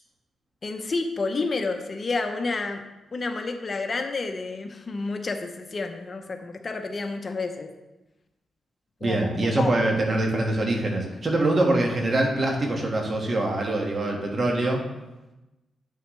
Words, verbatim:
En sí, polímero sería una, una molécula grande de muchas sucesiones, ¿no? O sea, como que está repetida muchas veces. Bien, y eso puede tener diferentes orígenes. Yo te pregunto porque en general plástico yo lo asocio a algo derivado del petróleo.